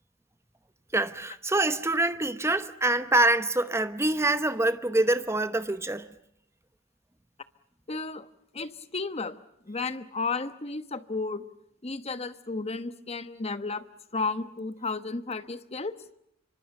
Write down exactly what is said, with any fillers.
Yes. So student, teachers, and parents. So every has a work together for the future. Uh, it's teamwork. When all three support each other, students can develop strong two thousand thirty skills.